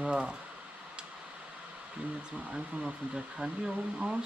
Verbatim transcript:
So. Gehen jetzt mal einfach mal von der Kante hier oben aus.